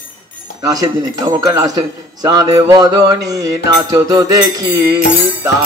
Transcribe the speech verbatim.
নাচের দিনে কেমন করে নাচতে চাঁদে বদনি নাচো তো দেখি তা